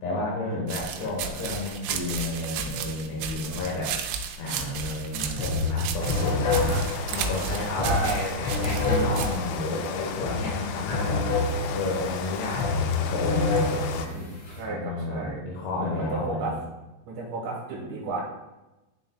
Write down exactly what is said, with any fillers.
แต่ว่าพูดถึงแบบพวกเครื่องดีมันยังมียังมีไม่แบบอ่ามีเครื่องมาตกตัวตัวใช้เอาแค่แค่เครื่องน้องหรือตัวแค่ทำให้เออไม่ได้ใช่ครับใช่วิเคราะห์มันจะโฟกัสมันจะโฟกัสจุดดีกว่า